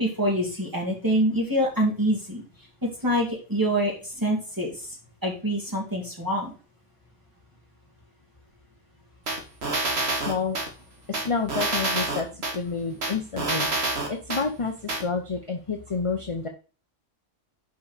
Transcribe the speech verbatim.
Before you see anything, you feel uneasy. It's like your senses agree something's wrong. Well, a smell definitely sets the mood instantly. It bypasses logic and hits emotion